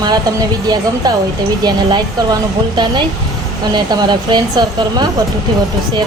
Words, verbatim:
મારા તમને વિડીયા ગમતા હોય તો વિડીયાને લાઈક કરવાનું ભૂલતા નહીં અને તમારા ફ્રેન્ડ સર્કલમાં વધુથી વધુ શેર